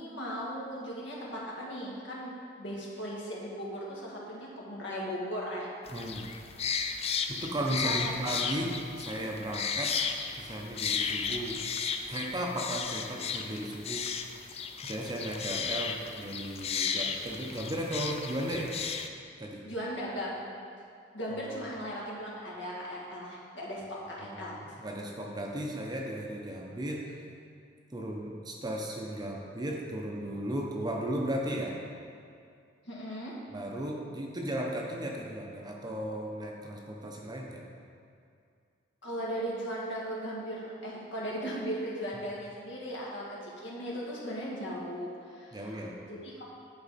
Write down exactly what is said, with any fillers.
Ini mau kunjunginnya tempat apa nih? Kan best place ya di Bogor tuh salah satunya Kebun Raya Bogor ya. Hmm. Itu kalau misalnya pagi saya berangkat misalnya dari subuh, kereta apakah kereta bisa dari subuh? Saya saya naik K L dari Gambir atau Juanda ya? Tadi. Juanda enggak. Gambir cuma ngelewatin doang, ada K R L, nggak ada stok K R L. Nggak ada stok, berarti saya dari Gambir turun stasiun Gambir, turun dulu, keluar dulu berarti ya? Mm-hmm. Baru itu jalan kaki nggak ke Juanda atau naik transportasi lain kan? Kalau dari Juanda ke Gambir, eh kalau dari Gambir ke Juandanya sendiri atau ke Cikini itu tuh sebenarnya jauh. Jauh ya. Jadi